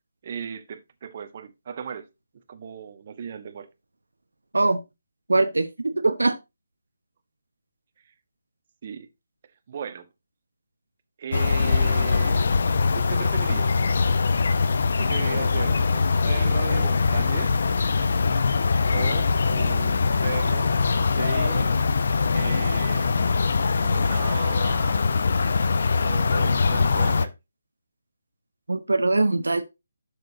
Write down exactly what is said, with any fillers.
eh, te, te puedes morir. O sea, te mueres. Es como una señal de muerte. Oh, fuerte. Sí. Bueno, eh, ¿tú qué preferirías? ¿Qué hacer? ¿Un perro de montañas o un perro de eh, una, una montaña? Un perro de montaña.